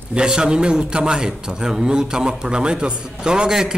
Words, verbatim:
De eso a mí me gusta más esto, o sea, a mí me gusta más programar. Entonces, todo lo que es